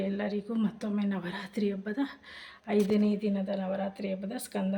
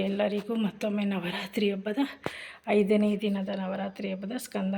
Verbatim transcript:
ಎಲ್ಲರಿಗೂ ಮತ್ತೊಮ್ಮೆ ನವರಾತ್ರಿ ಹಬ್ಬದ ಐದನೇ ದಿನದ ನವರಾತ್ರಿ ಹಬ್ಬದ ಸ್ಕಂದ